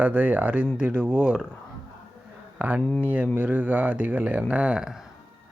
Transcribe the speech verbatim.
அதை அறிந்திடுவோர் அந்நிய மிருகாதிகளென